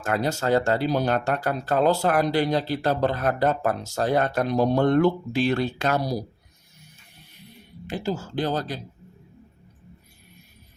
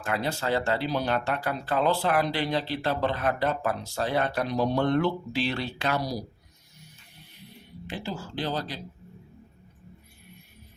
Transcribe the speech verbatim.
Makanya saya tadi mengatakan, kalau seandainya kita berhadapan, saya akan memeluk diri kamu. Itu Dewa, geng.